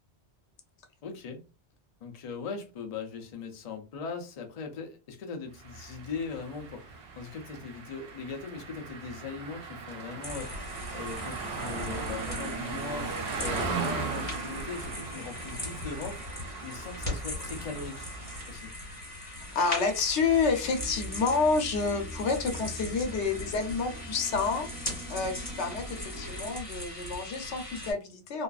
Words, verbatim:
OK. Donc, heu, ouais, je peux bah, je vais essayer de mettre ça en place et après peut-être est-ce que tu as des petites idées vraiment pour en tout cas peut-être éviter les gâteaux, mais est-ce que tu as peut-être des aliments qui me font vraiment, heu heu, bah, vraiment du bien, heu, surtout qui me remplissent vite le ventre, mais sans que ça soit très calorique aussi? Alors là-dessus, effectivement, je pourrais te conseiller des des aliments plus sains, heu, qui te permettent effectivement de de manger sans culpabilité.